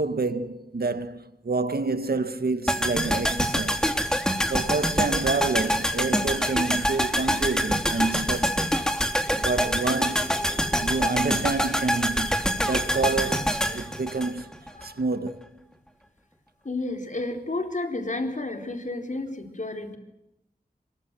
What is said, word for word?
so big that walking itself feels like an exercise. For first time travelers, airport can feel confusing and stressful, but once you understand can that follows, it becomes smoother. Yes, airports are designed for efficiency and security.